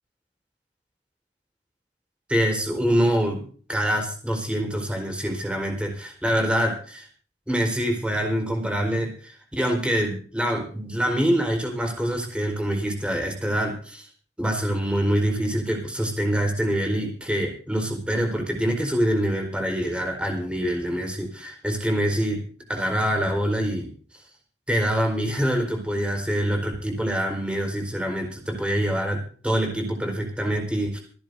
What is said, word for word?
Es uno cada doscientos años, sinceramente. La verdad, Messi fue algo incomparable. Y aunque la, Lamine ha hecho más cosas que él, como dijiste, a esta edad, va a ser muy, muy difícil que sostenga este nivel y que lo supere, porque tiene que subir el nivel para llegar al nivel de Messi. Es que Messi agarraba la bola y te daba miedo de lo que podía hacer. El otro equipo le daba miedo, sinceramente. Te podía llevar a todo el equipo perfectamente